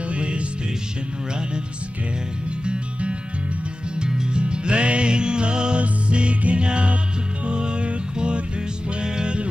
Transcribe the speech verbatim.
railway station running scared, laying low, seeking out the poor quarters where the